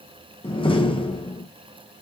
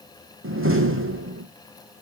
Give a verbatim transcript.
(no speech)